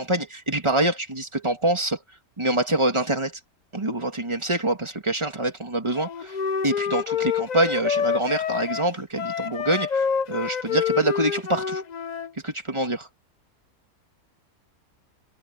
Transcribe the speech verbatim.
campagne. Et puis par ailleurs, tu me dis ce que tu en penses, mais en matière euh, d'internet. On est au vingt et unième siècle, on va pas se le cacher, internet on en a besoin. Et puis dans toutes les campagnes, euh, chez ma grand-mère par exemple, qui habite en Bourgogne, euh, je peux te dire qu'il n'y a pas de la connexion partout. Qu'est-ce que tu peux m'en dire?